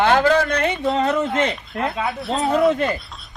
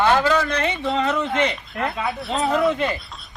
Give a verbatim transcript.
આવડો નહીં દોહરું છે દોહરું છે